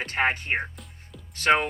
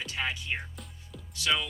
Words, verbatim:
attack here. So